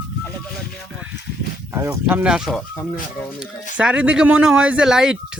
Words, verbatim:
আল্লাহ তাআলার নিয়ামত। আয়ো সামনে আসো, সামনে আরো অনেক। চারিদিকে মনে হয় যে লাইট